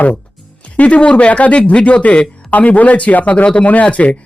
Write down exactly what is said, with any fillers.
ভারত। ইতিপূর্বে একাধিক ভিডিওতে আমি বলেছি, আপনাদের হয়তো মনে আছে,